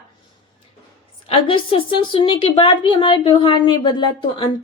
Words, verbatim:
अगर सत्संग सुनने के बाद भी हमारा व्यवहार नहीं बदला तो अंत